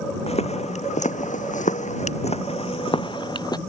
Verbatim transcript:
(no speech)